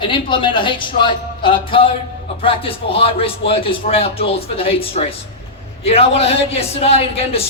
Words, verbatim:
and implement a heat strike uh, code of practice for high-risk workers for outdoors for the heat stress. You know what I heard yesterday, and again to